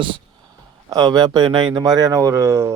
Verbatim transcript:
வேப்ப எண்ணெய் இந்த மாதிரியான ஒரு